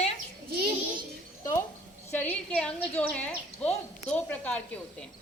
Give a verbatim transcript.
जी। तो शरीर के अंग जो है वो दो प्रकार के होते हैं।